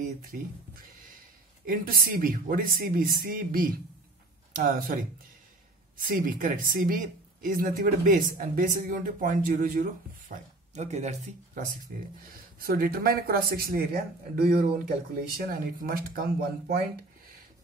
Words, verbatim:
A three into C B. What is C B? C B. Uh, sorry. C B, correct. C B is nothing but a base, and base is given to zero point zero zero five. Okay, that's the cross-section area. So determine a cross-section area, do your own calculation, and it must come one point